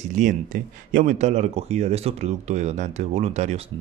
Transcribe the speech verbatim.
resiliente y aumentar la recogida de estos productos de donantes voluntarios